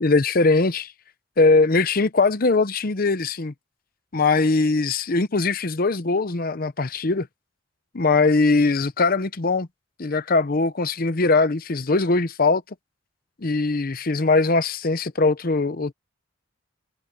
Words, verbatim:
ele é diferente. Eh, meu time quase ganhou do time dele, assim, mas eu inclusive fiz dois gols na na partida, mas o cara é muito bom, ele acabou conseguindo virar ali, fez dois gols de falta e fez mais uma assistência para outro